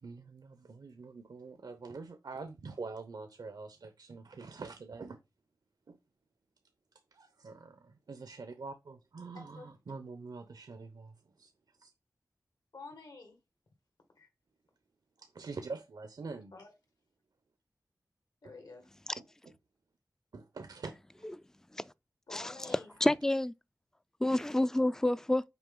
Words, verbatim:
Yeah, no, boys, we're going. I wonder if I had twelve mozzarella sticks in a pizza today. Uh, is the shitty waffles? My mum got the shitty waffles. Yes. Bonnie. She's just listening. Here we go. Bonnie. Checking. Woof, woof, woof, woof, woof.